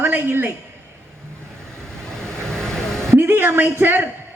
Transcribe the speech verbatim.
கவலை இல்லை. நிதி அமைச்சர்